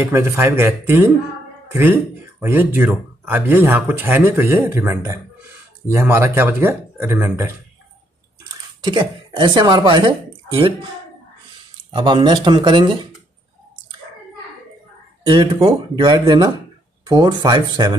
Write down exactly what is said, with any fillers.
एक में से फाइव गए तीन, थ्री और ये जीरो। अब ये यहाँ कुछ है नहीं तो ये रिमाइंडर, ये हमारा क्या बच गया, रिमाइंडर। ठीक है, ऐसे हमारे पास है एट। अब हम नेक्स्ट हम करेंगे एट को डिवाइड देना फोर, फाइव, सेवन।